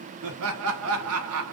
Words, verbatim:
(no speech)